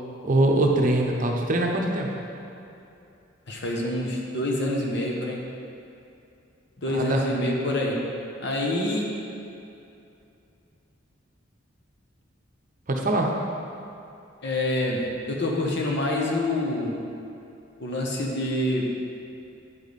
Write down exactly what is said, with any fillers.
o, o treino e tal. Tu treina há quanto tempo? Acho que faz uns dois anos e meio por aí. Dois ah, anos tá. e meio por aí. Aí. Pode falar. É, eu tô curtindo mais o, o lance de